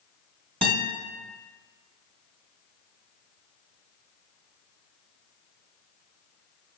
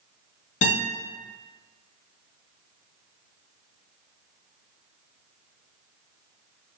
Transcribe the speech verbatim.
(no speech)